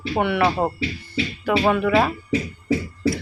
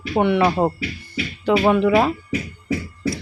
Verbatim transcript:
পূর্ণ হোক। তো বন্ধুরা,